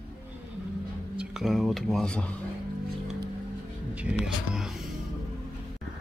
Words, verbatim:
Такая вот база интересная.